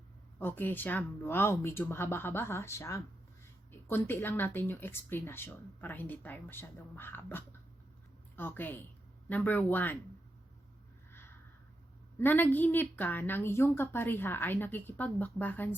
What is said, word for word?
Okay, Syam. Wow, medyo mahaba-haba ha, Syam. Kunti lang natin yung explanation para hindi tayo masyadong mahaba. Okay. Number one. Na naginip ka ng iyong kapariha ay nakikipagbakbakan